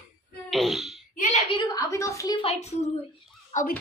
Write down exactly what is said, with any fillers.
ये ले अभी अभी तो असली फाइट शुरू हुई अभी